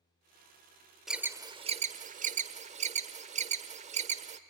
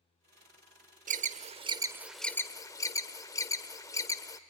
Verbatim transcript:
(no speech)